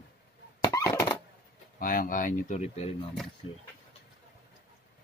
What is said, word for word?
Kayang-kaya nyo ito repairin mga master.